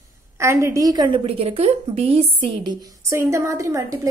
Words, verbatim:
and D கண்டுபிடிக்கிறதுக்கு B C D. So இந்த மாதிரி மல்டிப்ளை